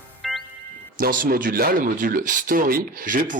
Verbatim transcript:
Dans ce module-là, le module Story, je vais pouvoir